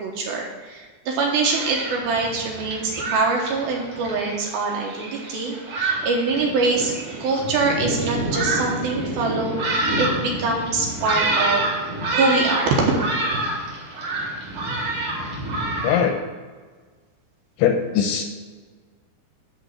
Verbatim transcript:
culture. The foundation it provides remains a powerful influence on identity. In many ways, culture is not just something we follow, it becomes part of who we are. Right. But this